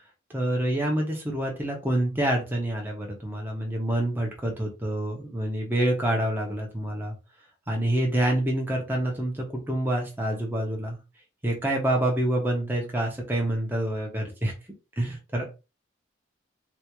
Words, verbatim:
तर यामध्ये सुरुवातीला कोणत्या अडचणी आल्या बरं तुम्हाला? म्हणजे मन भटकत होतं, म्हणजे वेळ काढावा लागला तुम्हाला आणि हे ध्यान-बिन करताना तुमचं कुटुंब असतं आजूबाजूला. "हे काय बाबा-बिबा बनतायत का?" असं काही म्हणतात बघा घरचे. तर